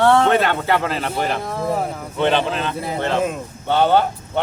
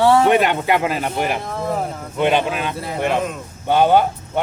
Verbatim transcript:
Fuera, pues, fuera, fuera, fuera, fuera, fuera,